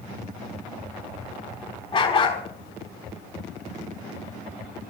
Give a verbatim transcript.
(no speech)